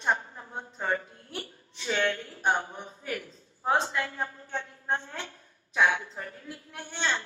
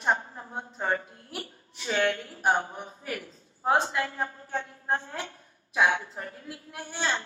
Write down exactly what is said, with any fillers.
Chapter number thirteen sharing अवर feelings. First line में आपको क्या लिखना है, चैप्टर थर्टीन लिखने हैं।